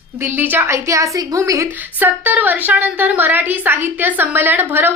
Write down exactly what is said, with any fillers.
दिल्लीच्या ऐतिहासिक भूमीत सत्तर वर्षानंतर मराठी साहित्य संमेलन भरवलं